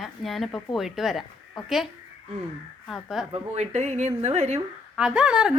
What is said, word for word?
ഞാനിപ്പോൾ പോയിട്ട് വരാം. ഓക്കെ, അപ്പോൾ പോയിട്ട് ഇനി എന്ന് വരും അതാണ് അറിഞ്ഞത്.